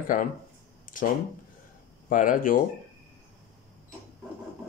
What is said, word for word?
acá son para yo